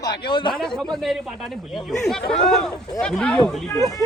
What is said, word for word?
મને ખબર નહીં પાટાને ભૂલી ગયો ભૂલી ગયો ભૂલી ગયો